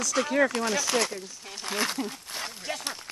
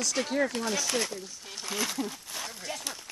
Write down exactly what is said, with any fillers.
Stick here if you want to stick. It's